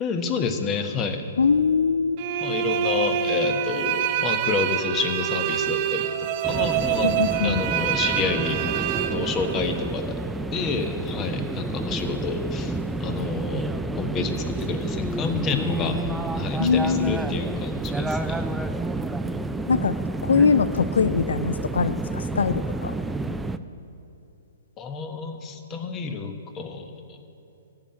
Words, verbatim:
うん、そうですね、はい。うーん。まあ、いろんな、えっと、まあ、クラウドソーシングサービスだったりとか、まあ、あの、知り合いの紹介とかで、はい、なんかお仕事、あの、ホームページを作ってくれませんかみたいなのが、はい、来たりするっていう感じですね。なんかこういうの得意みたいなやつとかあるんですか、スタイルとか。ああ、スタイルか。